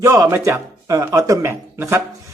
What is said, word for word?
ย่อมาจากเอ่อ Automac นะครับ